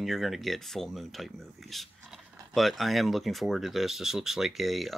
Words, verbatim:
you're going to get full moon type movies. But I am looking forward to this. This looks like a